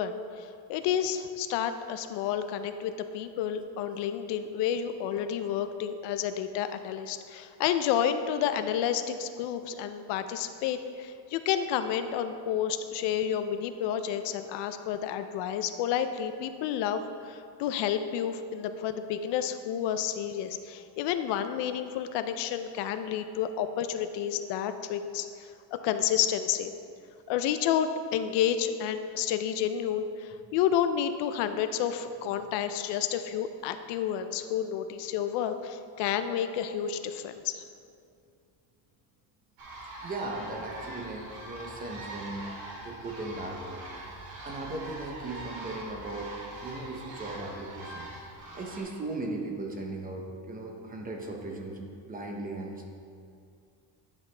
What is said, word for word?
It is start a small connect with the people on LinkedIn where you already worked in as a data analyst and join to the analytics groups and participate. You can comment on posts, share your mini projects and ask for the advice politely. People love to help you in the for the beginners who are serious. Even one meaningful connection can lead to opportunities that tricks a consistency. Uh, reach out, engage, and steady genuine. You don't need to hundreds of contacts, just a few active ones who notice your work can make a huge difference. Yeah, that actually makes more sense when you put in that way. Another thing I keep wondering about, you know, is job application. I see so many people sending out, you know, hundreds of resumes blindly and